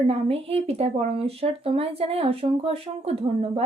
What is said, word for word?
নামে হে পিতা পরমেশ্বর, তোমায় জানাই অসংখ্য অসংখ্য ধন্যবাদ।